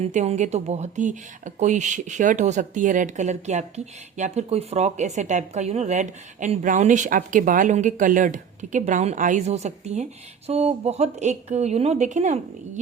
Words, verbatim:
पहनते होंगे तो बहुत ही, कोई शर्ट हो सकती है रेड कलर की आपकी, या फिर कोई फ्रॉक ऐसे टाइप का, you know red and brownish आपके बाल होंगे कलर्ड, ठीक है, ब्राउन आईज हो सकती हैं। सो so, बहुत एक यू नो देखे ना,